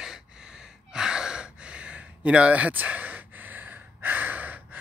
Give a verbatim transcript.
you know, it's